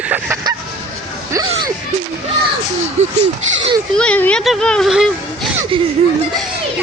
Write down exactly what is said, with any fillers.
Bueno, ya te puedo.